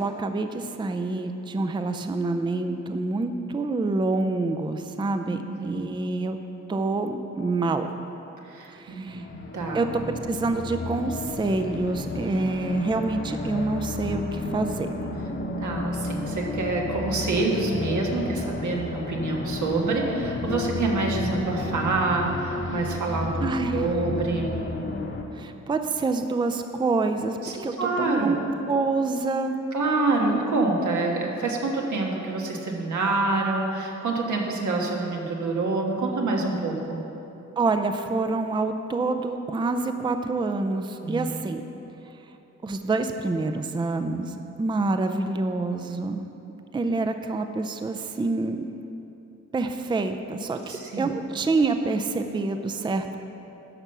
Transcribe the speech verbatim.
Eu acabei de sair de um relacionamento muito longo, sabe? E eu tô mal. Eu Tá. tô precisando de conselhos. eh, realmente eu não sei o que fazer. Ah, sim. Você quer conselhos mesmo, quer saber a opinião sobre, ou você quer mais desabafar, mais falar um pouco Ai, sobre? pode ser as duas coisas, porque Sim, eu tô tão claro. confusa. Claro, me conta, eh, faz quanto tempo que vocês terminaram? Quanto tempo esse relacionamento durou? Me conta mais um pouco. Olha, foram ao todo quase quatro anos. E Uhum. assim, os dois primeiros anos, maravilhoso. Ele era aquela pessoa assim, perfeita, só que eu Sim. não tinha percebido, certo?